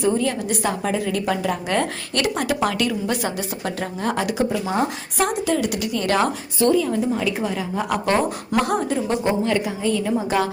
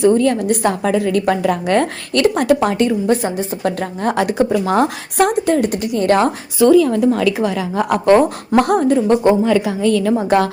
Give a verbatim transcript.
சூர்யா வந்து சாப்பாடு ரெடி பண்ணுறாங்க. இது பார்த்து பாட்டி ரொம்ப சந்தோஷப்படுறாங்க. அதுக்கப்புறமா சாதத்தை எடுத்துகிட்டு நேராக சூர்யா வந்து மாடிக்கு வராங்க. அப்போது மகா வந்து ரொம்ப கோவமாக இருக்காங்க. என்ன மகா